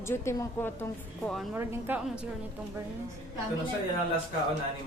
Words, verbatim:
Duty man ko itong kuan. Murag yung kaon siguro nitong Bernice. Ito na siya, yan ang last kaon na